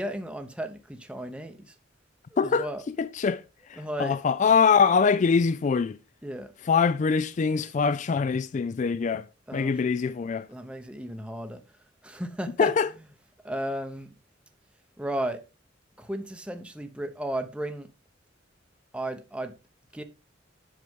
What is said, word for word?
Getting that I'm technically Chinese as well. Yeah, true. Like, oh, oh, I'll make it easy for you. Yeah. Five British things, five Chinese things. There you go. Make oh, it a bit easier for you. That makes it even harder. um, right. Quintessentially Brit. Oh, I'd bring. I'd I'd get.